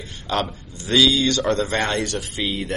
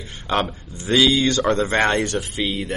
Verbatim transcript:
Um, these are the values of phi that